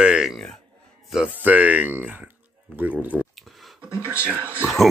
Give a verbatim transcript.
Thing. The Thing.